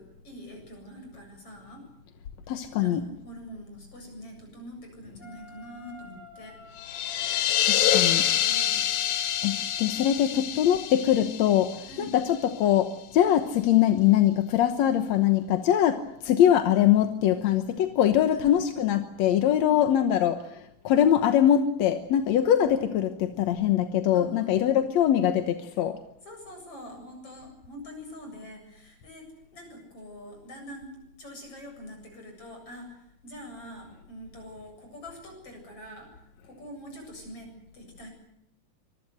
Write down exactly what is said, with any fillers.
いい影響があるからさ。確かにホルモンも少しね整ってくるんじゃないかなと思って。確かに。えでそれで整ってくると、なんかちょっとこうじゃあ次何何かプラスアルファ何かじゃあ次はあれもっていう感じで結構いろいろ楽しくなっていろいろなんだろうこれもあれもってなんか欲が出てくるって言ったら変だけど、なんかいろいろ興味が出てきそう。そうそうそう本当本当にそうで、でなんかこうだんだん調子が良くなってくると、あじゃあ、うん、とここが太ってるからここをもうちょっと締めていきたい